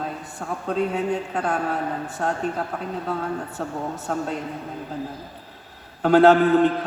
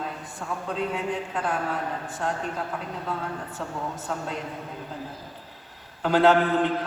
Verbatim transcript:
Sa kapurihan at karangalan, sa ating kapakinabangan at sa buong sambayanan ng banal. Ama naming lumikha,